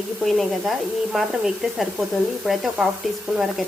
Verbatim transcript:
వేగిపోయినాయి కదా, ఈ మాత్రం వేగితే సరిపోతుంది. ఇప్పుడైతే ఒక హాఫ్ టీ స్పూన్ వరకు